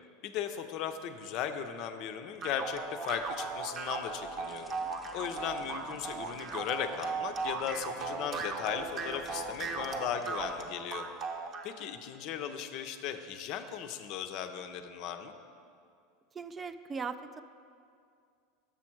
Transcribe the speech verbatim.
Bir de fotoğrafta güzel görünen bir ürünün gerçekte farklı çıkmasından da çekiniyorum. O yüzden mümkünse ürünü görerek almak ya da satıcıdan detaylı fotoğraf istemek bana daha güvenli geliyor. Peki ikinci el alışverişte hijyen konusunda özel bir önerin var mı? İkinci el kıyafet